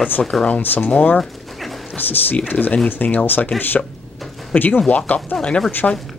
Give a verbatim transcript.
Let's look around some more, just to see if there's anything else I can show. Wait, you can walk up that? I never tried.